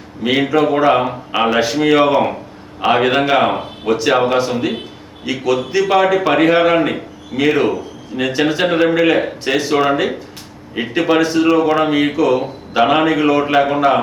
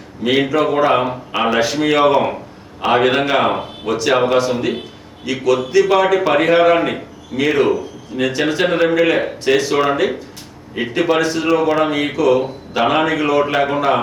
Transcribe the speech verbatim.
మీ ఇంట్లో కూడా ఆ లక్ష్మీ యోగం ఆ విధంగా వచ్చే అవకాశం ఉంది. ఈ కొద్దిపాటి పరిహారాన్ని మీరు చిన్న చిన్న రెమెడీలే చేసి చూడండి. ఎట్టి పరిస్థితుల్లో కూడా మీకు ధనానికి లోటు లేకుండా